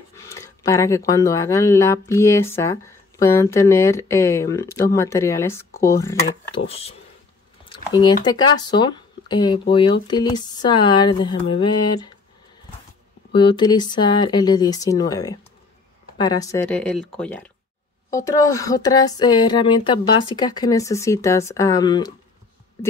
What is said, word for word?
para que cuando hagan la pieza puedan tener eh, los materiales correctos. En este caso eh, voy a utilizar, déjame ver, voy a utilizar el de diecinueve para hacer el collar. Otro, otras eh, herramientas básicas que necesitas, um,